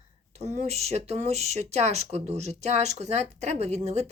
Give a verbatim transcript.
Тому що, тому що тяжко дуже, тяжко, знаєте, треба відновити